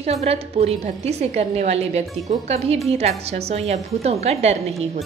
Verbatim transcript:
का व्रत पूरी भक्ति से करने वाले व्यक्ति को कभी भी राक्षसों या भूतों का डर नहीं होता।